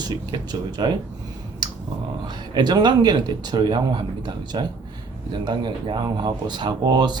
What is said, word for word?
수 있겠죠, 그죠? 어, 애정관계는 대체로 양호합니다, 그죠? 애정관계는 양호하고 사고